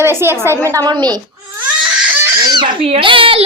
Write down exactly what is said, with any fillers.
বেশি এক্সাইটমেন্ট আমার মেয়ে।